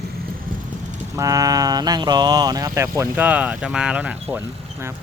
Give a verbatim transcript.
มานั่งรอนะครับแต่ฝนก็จะมาแล้วนะฝนนะครับ